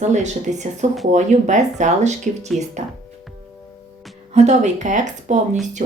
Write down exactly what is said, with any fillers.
залишитися сухою без залишків тіста. Готовий кекс повністю